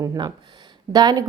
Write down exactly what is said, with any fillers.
అనుకుంటున్నాం. దాని